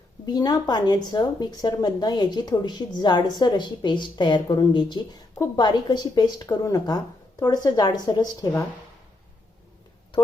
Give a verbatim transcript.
बिना पाण्याचं मिक्सरमधनं याची थोडीशी जाडसर अशी पेस्ट तयार करून घ्यायची। खूप बारीक अशी पेस्ट करू नका, थोडंसं जाडसरच ठेवा।